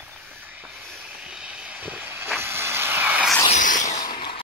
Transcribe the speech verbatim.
(no speech)